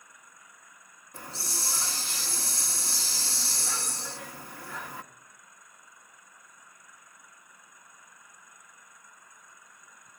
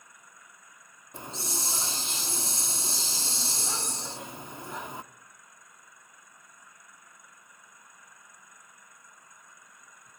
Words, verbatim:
(no speech)